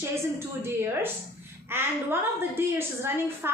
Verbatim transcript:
chasing two deers, and one of the deers is running fast